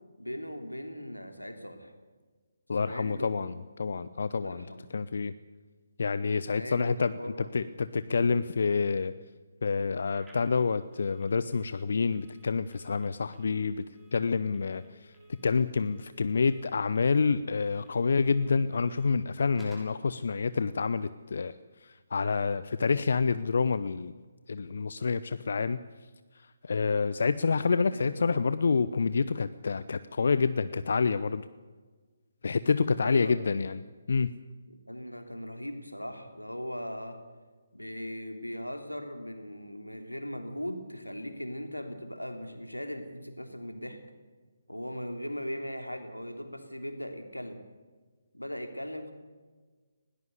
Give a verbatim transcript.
الله يرحمه طبعًا، طبعًا، آه طبعًا، أنت بتتكلم في إيه؟ يعني سعيد صالح أنت ب أنت بت أنت بتتكلم في في آآ بتاع دوّة مدرسة المشاغبين، بتتكلم في سلام يا صاحبي، بتتكلم بتتكلم كم في كمية أعمال آآ قوية جدًا، أنا باشوفها من فعلًا هي من أقوى الثنائيات اللي اتعملت على في تاريخ يعني الدراما ال المصرية بشكل عام. آآ سعيد صالح خلّي بالك سعيد صالح برضه كوميديته كانت كانت قوية جدًا، كانت عالية برضه، حتته كانت عالية جدًا يعني. إمم.